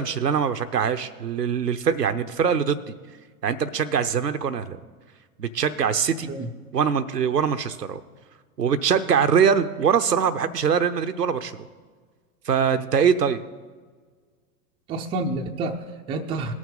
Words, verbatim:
مش اللي انا ما بشجعهاش، للفرق يعني الفرقه اللي ضدي. يعني انت بتشجع الزمالك وانا اهلاوي، بتشجع السيتي وانا من... وانا مانشستراوي، وبتشجع الريال وانا الصراحه ما بحبش لا ريال مدريد ولا برشلونه. فانت ايه طيب؟ اصلا انت انت